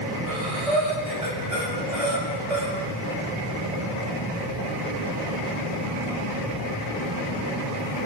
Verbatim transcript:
(no speech)